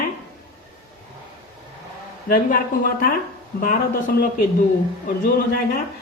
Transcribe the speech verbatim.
रविवार को हुआ था बारह दशमलव के दो और जोड़ हो जाएगा